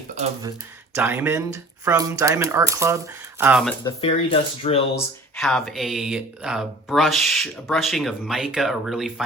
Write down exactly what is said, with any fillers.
of diamond from Diamond Art Club. Um, the fairy dust drills have a uh, brush, a brushing of mica, a really fine